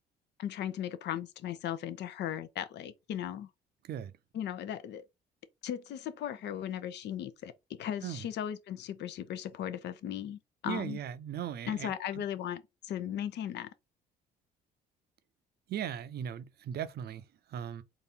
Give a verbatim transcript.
I'm trying to make a promise to myself and to her that, like, you know Good. you know, that that to to support her whenever she needs it because Oh. she's always been super, super supportive of me, Yeah, um, yeah, no, and and so and I I and really want to maintain that. Yeah, you know, d definitely, um